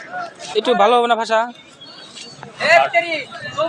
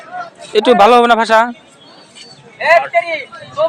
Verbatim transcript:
একটু ভালো হবে না ভাষা?